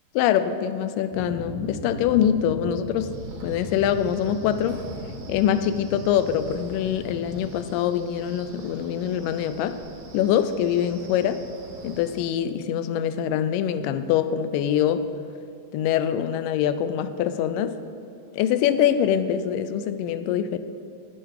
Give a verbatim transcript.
Claro, porque es más cercano. Está, qué bonito. Nosotros, bueno, de ese lado, como somos cuatro, es más chiquito todo, pero por ejemplo, el, el año pasado vinieron los, bueno, vino el hermano y papá, los dos que viven fuera. Entonces sí hicimos una mesa grande y me encantó, como te digo, tener una Navidad con más personas. Eh, se siente diferente, es, es un sentimiento diferente.